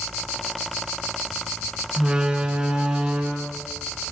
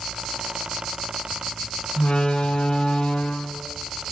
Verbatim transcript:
(no speech)